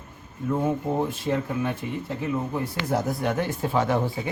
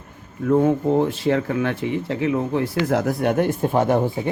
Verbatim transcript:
लोगों को शेयर करना चाहिए ताकि लोगों को इससे ज़्यादा से ज़्यादा इस्तेफ़ादा हो सके।